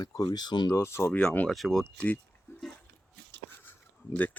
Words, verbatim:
খুবই সুন্দর, সবই আম গাছে ভর্তি দেখতে।